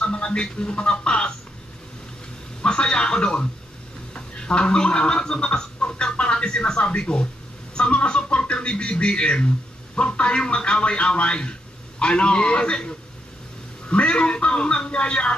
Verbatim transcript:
sa mga net ng mga pass, masaya ako doon. At doon naman sa mga supporter, parang sinasabi ko, sa mga supporter ni B B M, huwag tayong mag-away-away. Ano? Kasi meron pang nangyayari